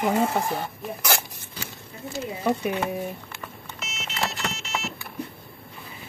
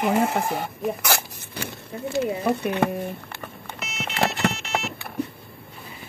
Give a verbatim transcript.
Uangnya pas ya? Iya. Kasih deh ya. Oke. Okay.